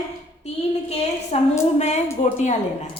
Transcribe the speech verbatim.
तीन के समूह में गोटियां लेना है।